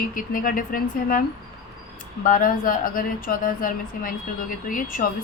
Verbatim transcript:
कितने का डिफरेंस है मैम? बारह हज़ार, अगर चौदह हज़ार में से माइनस कर दोगे तो ये चौबीस